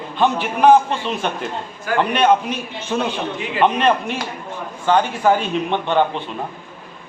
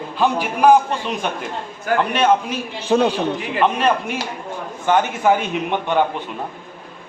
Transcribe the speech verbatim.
हम जितना आपको सुन सकते थे हमने अपनी सुनो सुनो हमने अपनी सारी की सारी हिम्मत भर आपको सुना।